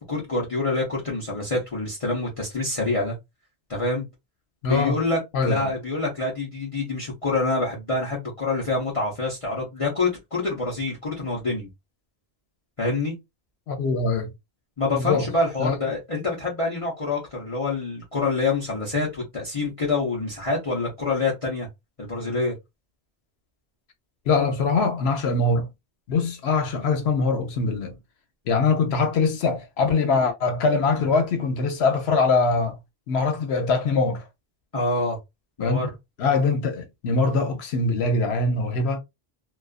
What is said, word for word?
في كوره جوارديولا اللي هي كوره المثلثات والاستلام والتسليم السريع ده، انت فاهم؟ اه بيقول لك لا، ايوه بيقول لك لا، دي دي دي, دي مش الكوره اللي انا بحبها، انا احب الكوره اللي فيها متعه وفيها استعراض، ده كوره كوره البرازيل، كوره رونالدينيو، فاهمني؟ ايوه ايوه ما بفهمش بقى بالظبط. الحوار ده، انت بتحب انهي نوع كوره اكتر، اللي هو الكوره اللي هي مثلثات والتقسيم كده والمساحات، ولا الكوره اللي هي التانيه البرازيليه؟ لا انا بصراحه انا اعشق المهاره. بص اعشق حاجه اسمها المهاره اقسم بالله. يعني انا كنت حتى لسه قبل ما اتكلم معاك دلوقتي كنت لسه قاعد بتفرج على المهارات اللي بتاعت نيمار. اه، فاهم؟ نيمار. قاعد انت، نيمار ده اقسم بالله يا جدعان موهبه.